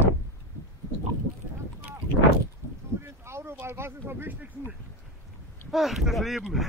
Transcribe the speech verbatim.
ins Auto, weil was ist am wichtigsten? Ach, das Leben.